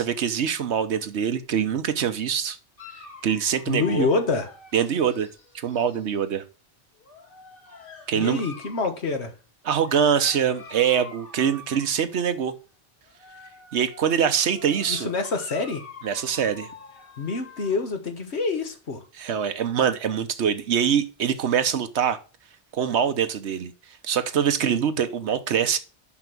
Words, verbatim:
vê que existe um mal dentro dele, que ele nunca tinha visto, que ele sempre negou. No Yoda? Dentro do Yoda. Tinha um mal dentro do Yoda. Que ele e nunca... que mal que era? Arrogância, ego, que ele, que ele sempre negou. E aí quando ele aceita isso... Isso nessa série? Nessa série. Meu Deus, eu tenho que ver isso, pô. É, é, mano, é muito doido. E aí ele começa a lutar com o mal dentro dele. Só que toda vez que ele luta, o mal cresce